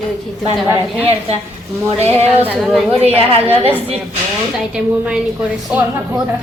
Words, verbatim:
বহুত আইটেম মোৰ মাইনি করেছি